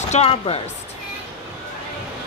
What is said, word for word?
Starburst.